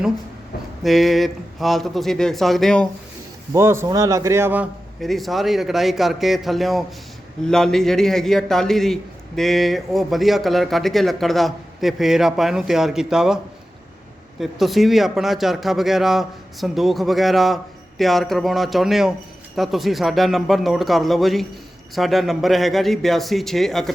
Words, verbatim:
ਤੇ ਹਾਲਤ ਤੁਸੀਂ ਦੇਖ ਸਕਦੇ ਹੋ, ਬਹੁਤ ਸੋਹਣਾ ਲੱਗ ਰਿਹਾ ਵਾ। ਇਹਦੀ ਸਾਰੀ ਰਗੜਾਈ ਕਰਕੇ ਥੱਲਿਓਂ ਲਾਲੀ ਜਿਹੜੀ ਹੈਗੀ ਆ ਟਾਲੀ ਦੀ ਤੇ ਉਹ ਵਧੀਆ ਕਲਰ ਕੱਢ ਕੇ ਲੱਕੜ ਦਾ ਤੇ ਫਿਰ ਆਪਾਂ ਇਹਨੂੰ ਤਿਆਰ ਕੀਤਾ ਵਾ। ਤੇ ਤੁਸੀਂ ਵੀ ਆਪਣਾ ਚਰਖਾ ਵਗੈਰਾ ਸੰਦੂਖ ਵਗੈਰਾ ਤਿਆਰ ਕਰਵਾਉਣਾ ਚਾਹੁੰਦੇ ਹੋ ਤਾਂ ਤੁਸੀਂ ਸਾਡਾ ਨੰਬਰ ਨੋਟ ਕਰ ਲਵੋ ਜੀ। ਸਾਡਾ ਨੰਬਰ ਹੈਗਾ ਜੀ ਬਿਆਸੀ ਛੇ